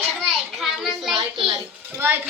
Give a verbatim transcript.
Like, comment, like,